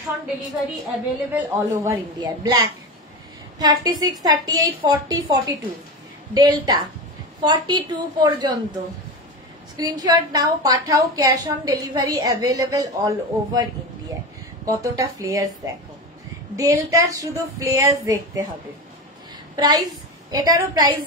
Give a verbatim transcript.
on delivery available all over India. Black thirty-six, thirty-eight, forty, forty-two. Delta forty-two porjonto. Screenshot now Pathao, cash on delivery available all over India. কতটা flares দেখো, ডেল্টার শুধু flares দেখতে হবে। Price, এটারও price